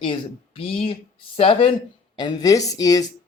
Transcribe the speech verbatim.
is B seven, and this is